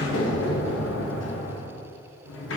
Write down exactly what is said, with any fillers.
(no speech)